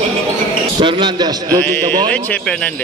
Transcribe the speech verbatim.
Fernandez losing the ball. Richie Fernandez.